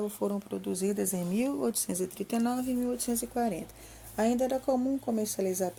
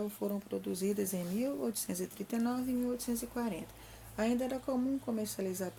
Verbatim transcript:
foram produzidas em mil oitocentos e trinta e nove e mil oitocentos e quarenta. Ainda era comum comercializar